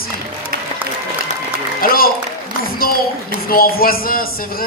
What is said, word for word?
Alors, nous venons, nous venons en voisin, c'est vrai.